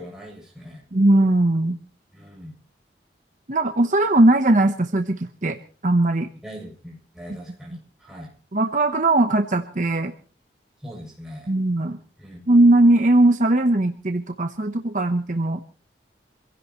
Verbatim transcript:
はないですね。うーん。うん。なんか恐れもないじゃないですか、そういう時って、あんまり。ないですね、確かに。はい。ワクワクの方が勝っちゃって、そうですうね。ん。うん。そんなに英語も喋れずに行ってるとか、そういうとこから見ても、